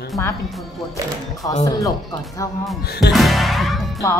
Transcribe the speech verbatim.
ม้าเป็นคนปวดหัวขอสลบก่อนเข้าห้องหมอ